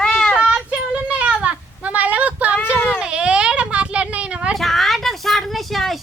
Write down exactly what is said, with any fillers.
పాము చెవులు ఉన్నాయి అవ్వ మా మళ్ళీ పాము చెవులు ఉన్నాయి ఏడ మాట్లాడినా షార్ట్ షార్ట్